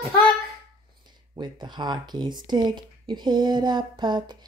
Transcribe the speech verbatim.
puck. With the hockey stick, you hit a puck.